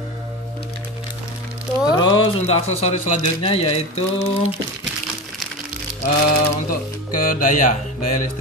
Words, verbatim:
Tuh. Terus untuk aksesoris selanjutnya yaitu uh, untuk ke daya, daya listrik.